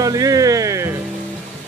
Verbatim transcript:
Ali!